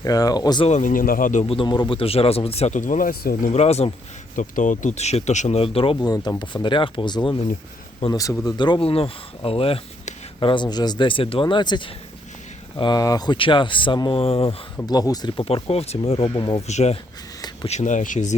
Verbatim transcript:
Озеленення, нагадую, будемо робити вже разом з десята дванадцять, одним разом. Тобто тут ще те, що не дороблено, там по фонарях, по озелененню, воно все буде дороблено, але разом вже з десять дванадцять. Хоча сам благоустрій по парковці ми робимо вже починаючи з